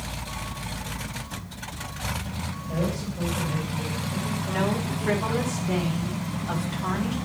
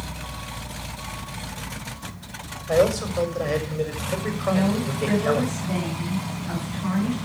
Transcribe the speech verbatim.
I also thought I had a bit of no frivolous vein of tarnished